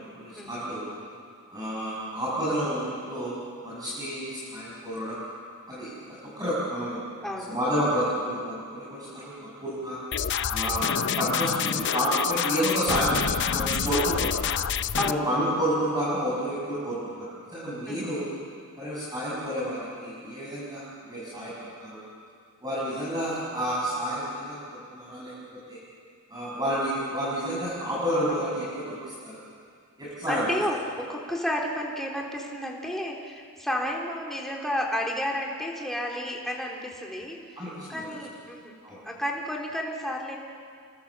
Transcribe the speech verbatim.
సార్లు ఆపదలో మనిషిని సాయం కోరడం అది ఒక్కరు సమాజం మనం కోరుకుంటారు అవతల వ్యక్తులు కోరుకుంటారు. మీరు మరి సాయం కోరే వారికి ఏ విధంగా మీరు సహాయపడతారు? వారి విధంగా ఆ సహాయం కోరుతున్నారా లేకపోతే వారిని వారి విధంగా ఆపదలు అంటే ఒక్కొక్కసారి మనకి ఏమనిపిస్తుంది అంటే సాయం నిజంగా అడిగారంటే చేయాలి అని అనిపిస్తుంది. కానీ కానీ కొన్ని కొన్ని సార్లు